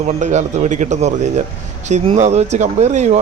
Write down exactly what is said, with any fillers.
പണ്ട് കാലത്ത് വെടിക്കെട്ടെന്ന് പറഞ്ഞു കഴിഞ്ഞാൽ. പക്ഷെ ഇന്ന് അത് വെച്ച് കമ്പയർ ചെയ്യുക